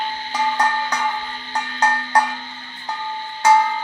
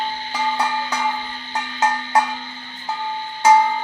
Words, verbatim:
(no speech)